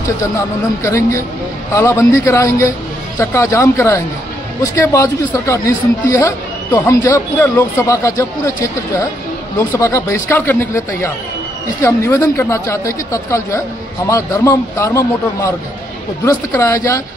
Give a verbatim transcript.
जन आंदोलन करेंगे, तालाबंदी कराएंगे, चक्का जाम कराएंगे। उसके बाद भी सरकार नहीं सुनती है तो हम जो है पूरे लोकसभा का जब पूरे क्षेत्र जो है लोकसभा का बहिष्कार करने के लिए तैयार है। इसलिए हम निवेदन करना चाहते हैं कि तत्काल जो है हमारा धर्मा दारमा मोटर मार्ग है वो दुरुस्त कराया जाए।